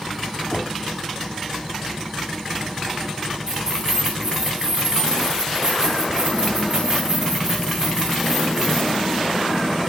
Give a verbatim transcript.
(no speech)